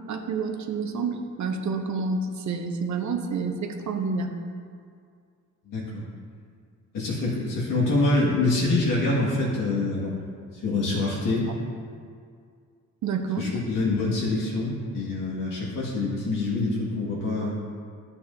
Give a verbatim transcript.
pas plus loin qu'il me semble. Bah, je te recommande, c'est c'est vraiment c'est c'est extraordinaire. D'accord. Et ça fait, ça fait longtemps, moi, les séries, je les regarde en fait euh, alors, sur, sur Arte. Parce que D'accord. je trouve qu'ils ont une bonne sélection et euh, à chaque fois, c'est des petits bijoux, des trucs qu'on voit pas